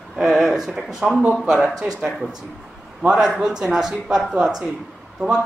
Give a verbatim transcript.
সেটাকে সম্ভব করার চেষ্টা করছি। মহারাজ বলছেন আশীর্বাদ তো আছেই, তোমাকে